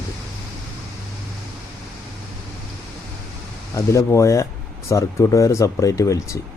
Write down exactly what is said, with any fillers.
അതിൽ പോയ circuit wire separate വലിച്ച്